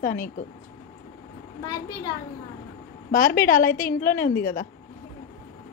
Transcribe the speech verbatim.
నీకు Barbie doll Barbie doll అయితే ఇంట్లోనే ఉంది కదా.